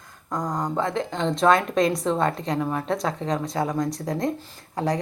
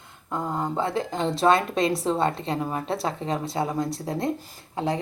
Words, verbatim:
అదే joint pains వాటికి అన్నమాట చక్కగా చాలా మంచిదని. అలాగే